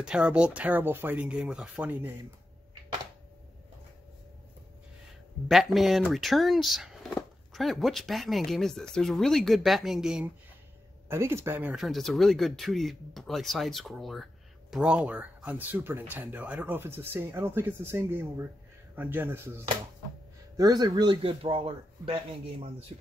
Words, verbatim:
A terrible, terrible fighting game with a funny name. Batman Returns. I'm trying to, which Batman game is this? There's a really good Batman game. I think it's Batman Returns. It's a really good two D like side scroller brawler on the Super Nintendo. I don't know if it's the same. I don't think it's the same game over on Genesis though. There is a really good brawler Batman game on the Super.